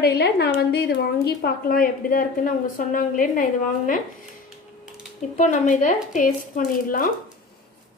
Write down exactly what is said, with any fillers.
கடையில் நான் வந்து இது வாங்கி பார்க்கலாம் எப்படி தான் இருக்குன்னு அவங்க சொன்னாங்களேன்னு நான் இது வாங்கினேன். இப்போ நம்ம இதை டேஸ்ட் பண்ணிடலாம்.